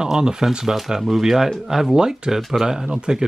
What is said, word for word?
on the fence about that movie. I, I've liked it, but I, I don't think it